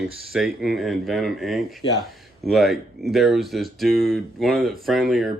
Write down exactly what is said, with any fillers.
Satan and Venom Incorporated. Yeah. Like, there was this dude, one of the friendlier